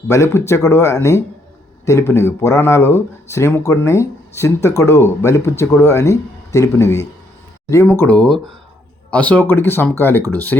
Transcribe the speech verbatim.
బలిపుచ్చకుడు అని తెలిపినవి. పురాణాలు శ్రీముఖుడిని చింతకుడు, బలిపుచ్చకుడు అని తెలిపినవి. శ్రీముఖుడు అశోకుడికి సమకాలికుడు. శ్రీ